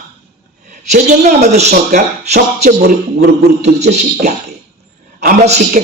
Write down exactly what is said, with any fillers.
সেই জন্য আমাদের সরকার সবচেয়ে বড় গুরুত্ব দিচ্ছে শিক্ষাকে। আমরা শিক্ষা